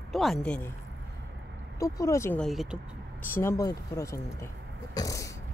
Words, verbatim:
또 안 되네. 또 부러진 거야. 이게 또 지난번에도 부러졌는데.